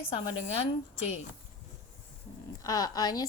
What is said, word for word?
sama dengan C. A, A-nya